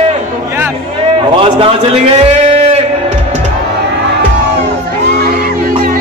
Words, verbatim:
आवाज कहां चली गई?